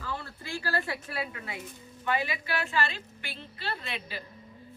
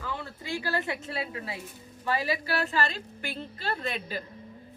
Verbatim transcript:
అవును three colours excellent ఉన్నాయి. Violet colour sorry, pink, red.